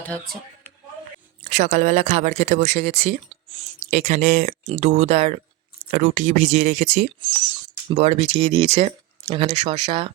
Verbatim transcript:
হচ্ছে সকালবেলা খাবার খেতে বসে গেছি। এখানে দুধ আর রুটি ভিজিয়ে রেখেছি, বর ভিজিয়ে দিয়েছে। এখানে শসা,